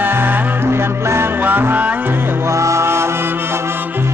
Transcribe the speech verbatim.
เปลี่ยนแปลงไว้วัน